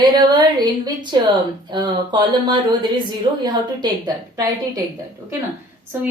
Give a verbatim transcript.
Wherever in which uh, uh, column or row there is zero, you have to take that. Priority take that. Okay, na? So